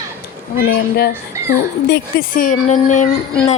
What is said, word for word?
মানে আমরা দেখতেছি আমরা নেম না